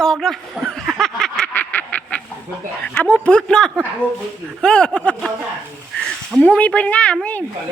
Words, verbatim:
ออกเนาะอามูปึกเนาะอามูมีเป็นหน้ามั้ย